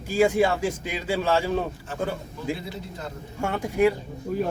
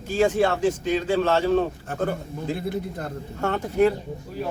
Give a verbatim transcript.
ਕੀ ਅਸੀਂ ਆਪਦੇ ਸਟੇਟ ਦੇ ਮੁਲਾਜ਼ਮ ਨੂੰ ਹਾਂ ਤੇ ਫਿਰ